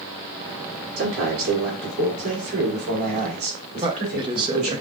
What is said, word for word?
Sometimes they want to fall play through before my eyes. It's but it is so